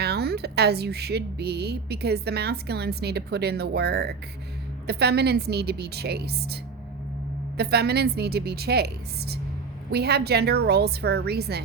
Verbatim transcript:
around, as you should be, because the masculines need to put in the work. The feminines need to be chased. The feminines need to be chased. We have gender roles for a reason.